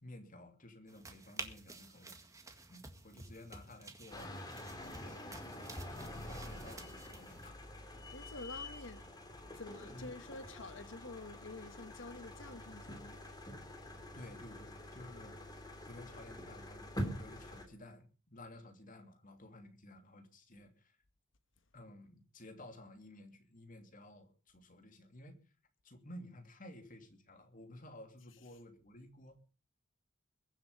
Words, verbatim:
面条，就是那种北方的面条的口味，嗯，我就直接拿它来做。你怎么捞面？怎么就是说炒了之后有点像浇那个酱上去吗？对对对，就是有点炒点蛋，有炒鸡蛋，辣椒炒鸡蛋嘛，然后多放点鸡蛋，然后就直接。嗯，直接倒上意面去，意面只要煮熟就行。因为煮焖米饭太费时间了，我不知道是不是锅的问题，我的一锅